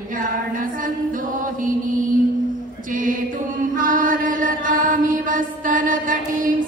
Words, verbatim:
कल्याणसन्दोहिनी जेतुं हारलतामिव स्तनतटीं